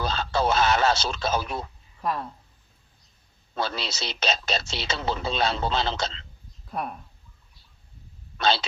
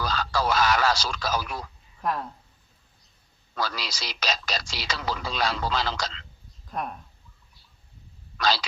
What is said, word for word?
เก้าหาล่าสุดก็เอาอยู่ค่ะงวดนี้สี่แปดแปดสี่ทั้งบนทั้งล่างบ่มานำกันค่ะหมาย